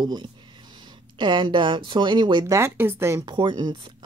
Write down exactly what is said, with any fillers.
And uh, so anyway, that is the importance